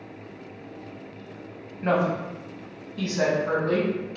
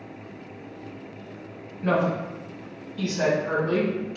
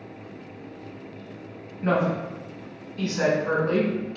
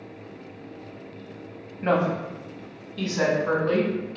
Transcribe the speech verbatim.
"Nothing," he said curtly.